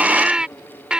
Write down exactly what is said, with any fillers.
(no speech)